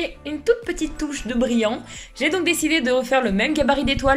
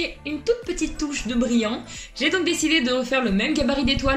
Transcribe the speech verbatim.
Une toute petite touche de brillant. J'ai donc décidé de refaire le même gabarit d'étoile